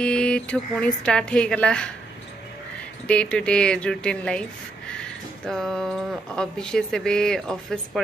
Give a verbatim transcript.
ये पुणी स्टार्ट हो गला day to day routine life. तो अभिषेक से ऑफिस